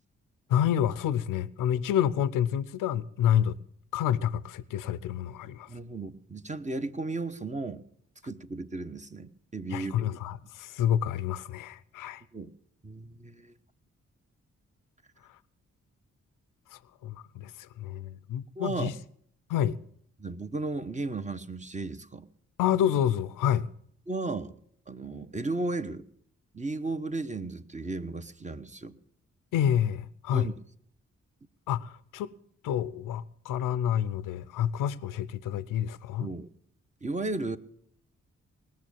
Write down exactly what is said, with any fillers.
難易度はそうですね。あの、一部のコンテンツについては難易度かなり高く設定されているものがあります。なるほど。で、ちゃんとやり込み要素も作ってくれてるんですね。ヘビやりーユーザー。込み要素はすごくありますね。はい。うんへそうなんですよね。ーまあ、実、は、はい。じゃあ僕のゲームの話もしていいですか？ああ、どうぞどうぞ。はい。は、あの、エルオーエル、リーグオブレジェンズっていうゲームが好きなんですよ。ええ、はい。何ですあ、ちょっとわからないので、あ、詳しく教えていただいていいですか？そういわゆる